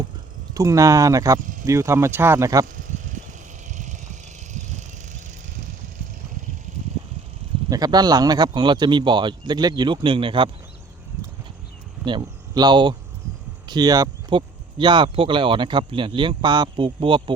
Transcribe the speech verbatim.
ทุ่งนานะครับวิวธรรมชาตินะครับนะครับด้านหลังนะครับของเราจะมีบ่อเล็กๆอยู่ลูกหนึ่งนะครับเนี่ยเราเคลียร์พวกหญ้าพวกอะไรออกนะครับเนี่ยเลี้ยงปลาปลูกบัวปลูก